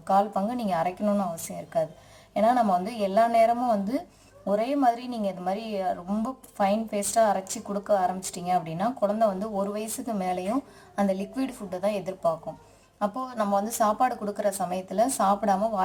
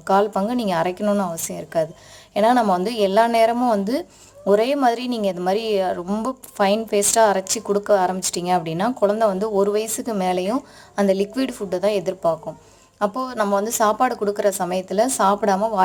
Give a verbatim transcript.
கால் பங்கு நீங்கள் அரைக்கணும்னு அவசியம் இருக்காது. ஏன்னா நம்ம வந்து எல்லா நேரமும் வந்து ஒரே மாதிரி நீங்கள் இது மாதிரி ரொம்ப ஃபைன் பேஸ்ட்டாக அரைச்சி கொடுக்க ஆரம்பிச்சிட்டிங்க அப்படின்னா குழந்தை வந்து ஒரு வயசுக்கு மேலேயும் அந்த லிக்விட் ஃபுட்டை தான் எதிர்பார்க்கும். அப்போது நம்ம வந்து சாப்பாடு கொடுக்குற சமயத்தில் சாப்பிடாமல்